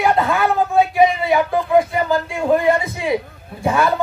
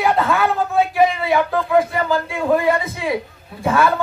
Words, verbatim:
ಹಾಲು ಮತದ ಕೇಳಿದ ಎರಡು ಪ್ರಶ್ನೆ ಮಂದಿ ಹೋಗಿ ಅನಿಸಿ ಹಾಲು